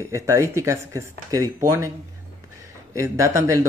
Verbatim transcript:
estadísticas que, que disponen eh, datan del